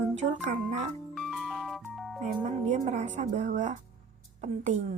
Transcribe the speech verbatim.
muncul karena memang dia merasa bahwa penting